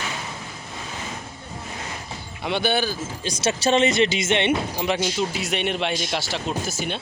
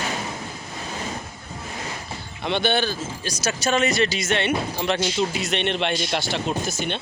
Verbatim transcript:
আমাদের স্ট্রাকচারালি যে ডিজাইন, আমরা কিন্তু ডিজাইনের বাইরে কাজটা করতেছি না।